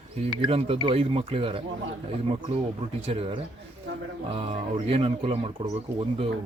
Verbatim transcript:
ಈಗಿರೋಂಥದ್ದು ಐದು ಮಕ್ಕಳಿದ್ದಾರೆ. ಐದು ಮಕ್ಕಳು, ಒಬ್ಬರು ಟೀಚರ್ ಇದ್ದಾರೆ. ಅವ್ರಿಗೇನು ಅನುಕೂಲ ಮಾಡಿಕೊಡ್ಬೇಕು, ಒಂದು